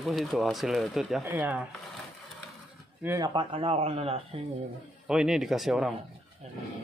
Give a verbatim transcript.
Bos itu hasil letut ya? Iya. Ini dapat ada orang donasi. Oh ini dikasih orang?